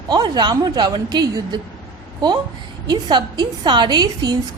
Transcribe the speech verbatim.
और राम और रावण के युद्ध को इन सब इन सारे सीन्स